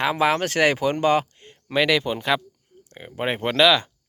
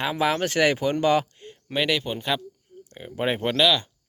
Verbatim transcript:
ถามว่ามันสิได้ผลบ่ไม่ได้ผลครับบ่ได้ผลเด้อ